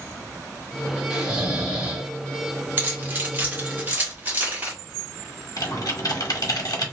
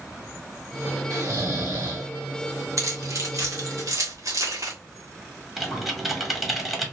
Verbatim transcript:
(no speech)